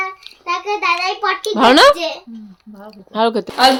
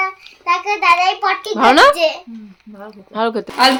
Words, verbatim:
ভালো না? ভালো খেতে।